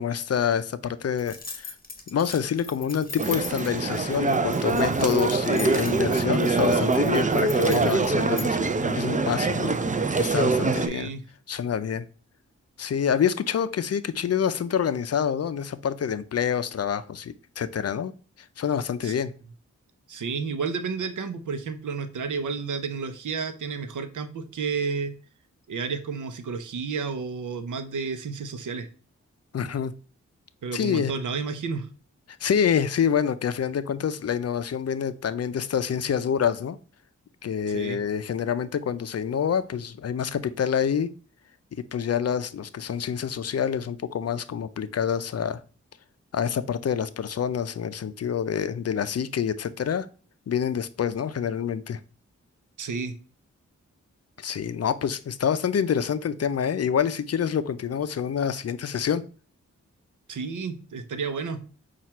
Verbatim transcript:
como esta, esta parte de, vamos a decirle como una tipo de estandarización en cuanto a métodos y de inversión. Está bastante bien para que vaya avanzando el mismo, el mismo paso. Está bastante bien, Sí. suena bien. Sí, había escuchado que sí, que Chile es bastante organizado, ¿no? En esa parte de empleos, trabajos y etcétera, ¿no? Suena bastante bien. Sí, igual depende del campus. Por ejemplo, nuestra área, igual la tecnología tiene mejor campus que eh, áreas como psicología o más de ciencias sociales. Ujú. Pero como en Sí, todos lados, imagino. sí, sí, bueno, que a final de cuentas la innovación viene también de estas ciencias duras, ¿no? Sí, Que generalmente cuando se innova, pues hay más capital ahí y pues ya las, los que son ciencias sociales, un poco más como aplicadas a, a esa parte de las personas en el sentido de, de la psique y etcétera, vienen después, ¿no? Generalmente. sí. Sí, no, pues está bastante interesante el tema, ¿eh? Igual y si quieres lo continuamos en una siguiente sesión. Sí, estaría bueno.